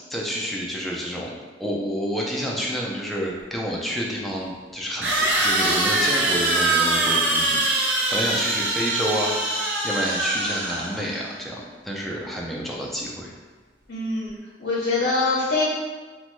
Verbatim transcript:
再去去就是这种，我我我挺想去那种就是跟我去的地方就是很就是我没有见过的这种人文或者风景，本来想去去非洲啊，要不然想去一下南美啊这样，但是还没有找到机会。嗯，我觉得非